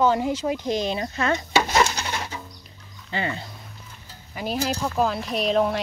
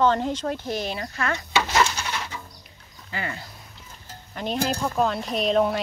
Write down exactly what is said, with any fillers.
กรณ์ให้ช่วยเทนะคะอ่าอันนี้ให้พ่อกรณ์เทลงใน